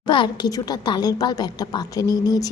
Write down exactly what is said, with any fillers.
এবার কিছুটা তালের পাল্প একটা পাত্রে নিয়ে নিয়েছি।